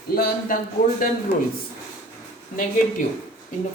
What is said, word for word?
learn the golden rules. Negative. In the